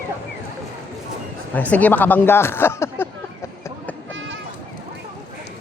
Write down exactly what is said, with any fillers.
Sige, makabangga ka.